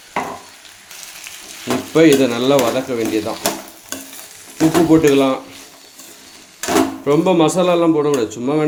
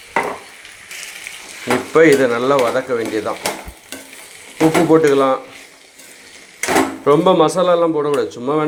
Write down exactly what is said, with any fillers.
இப்போ இதை நல்லா வதக்க வேண்டியதுதான். உப்பு போட்டுக்கலாம். ரொம்ப மசாலாலாம் போடக்கூடாது, சும்மா